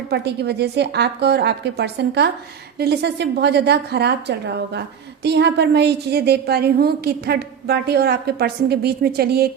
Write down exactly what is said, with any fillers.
Party की वजह से आपका और आपके पर्सन का रिलेशनशिप बहुत ज़्यादा खराब चल रहा होगा। तो यहाँ पर मैं ये चीज़ें देख पा रही हूँ कि थर्ड पार्टी और आपके पर्सन के बीच में चलिए